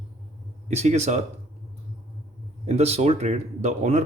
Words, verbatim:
इसी के साथ in the soul trade the owner